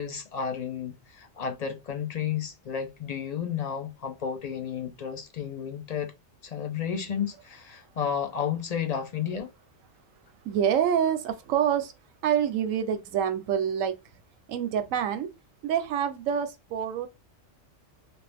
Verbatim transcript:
are in other countries. Like, do you know about any interesting winter celebrations uh, outside of India? Yes, of course. I will give you the example. Like in Japan, they have the Sporo